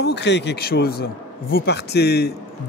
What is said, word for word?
Vous créez quelque chose, vous partez